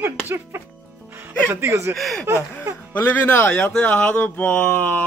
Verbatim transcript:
अच्छा ठीक है। Olivia, ya te ha dado